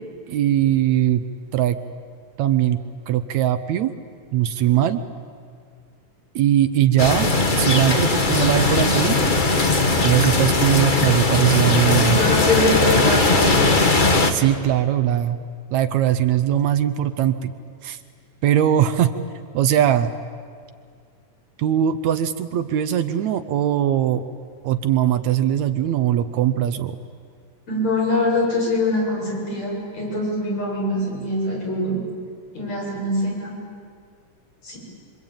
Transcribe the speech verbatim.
y trae también creo que apio, no estoy mal, y, y ya, cilantro, como la decoración, y eso pues como la que hace parecida. Sí, claro, la, la decoración es lo más importante, pero, o sea, ¿tú, tú haces tu propio desayuno o, o tu mamá te hace el desayuno o lo compras o... No, la verdad, yo soy una consentida. Entonces mi mami me hace mi desayuno y me hace mi cena. Sí.